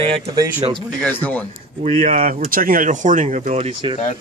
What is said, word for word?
Activations. What are you guys doing? We uh, we're checking out your hoarding abilities here. That's